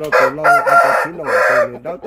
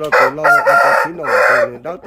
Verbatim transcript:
rồi tụi lâu anh ta chỉ nổi từ đó